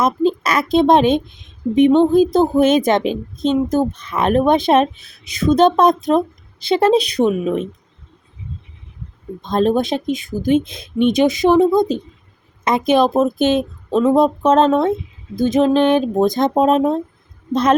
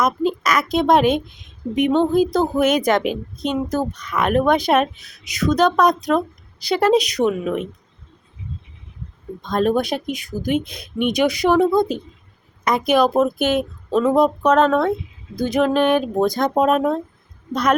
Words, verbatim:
আপনি একেবারে বিমোহিত হয়ে যাবেন, কিন্তু ভালোবাসার সুধাপাত্র সেখানে শূন্যই। ভালোবাসা কি শুধুই নিজস্ব অনুভূতি, একে অপরকে অনুভব করা নয়, দুজনের বোঝাপড়া নয়? ভালো